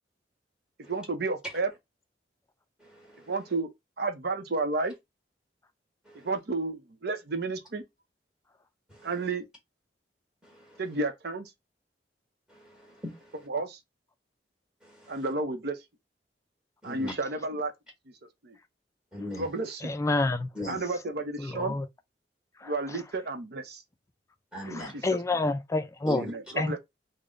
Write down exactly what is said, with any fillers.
if you want to be of help, if you want to add value to our life, if you want to bless the ministry, kindly take the account from us, and the Lord will bless you. And Amen. You shall never lack in Jesus' name. Amen. God bless you. Amen. Yes. And over to Evangelist Sean, you are lifted and blessed. Amen. Amen. Thank you. Amen. Amen.